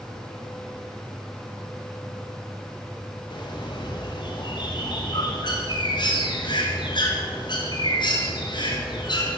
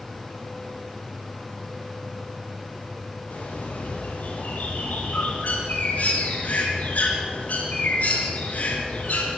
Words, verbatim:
(no speech)